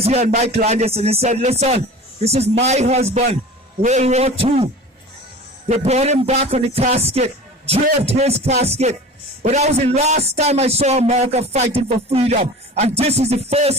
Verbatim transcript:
and Michael Anderson and said, listen, this is my husband, World War Two. They brought him back on the casket, draped his casket. But that was the last time I saw America fighting for freedom. And this is the first